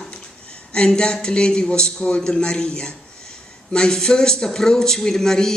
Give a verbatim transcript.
And that lady was called Maria. My first approach with Maria